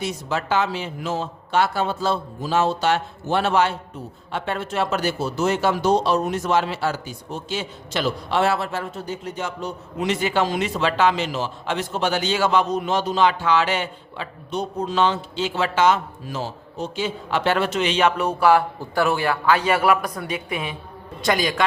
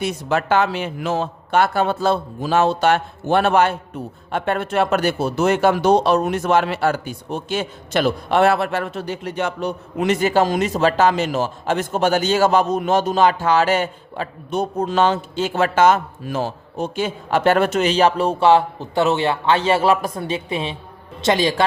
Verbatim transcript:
इस बटा में नौ का का मतलब गुना होता है वन बाय टू। अब प्यारे बच्चों यहाँ पर देखो दो एकम दो और उन्नीस बार में अड़तीस। ओके चलो अब यहाँ पर प्यारे बच्चों देख लीजिए आप लोग उन्नीस एकम उन्नीस बटा में नौ। अब इसको बदलिएगा बाबू नौ दूना अठारह दो पूर्णांक एक बटा नौ। ओके अब प्यारे बच्चों यही आप लोगों का उत्तर हो गया। आइए अगला प्रश्न देखते हैं। चलिए